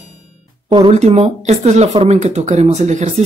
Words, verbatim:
Por último, esta es la forma en que tocaremos el ejercicio.